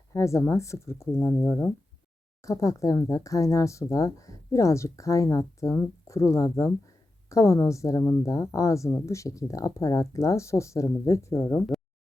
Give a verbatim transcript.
her zaman sıfır kullanıyorum. Kapaklarımı da kaynar suda birazcık kaynattım, kuruladım. Kavanozlarımın da ağzını bu şekilde aparatla soslarımı döküyorum.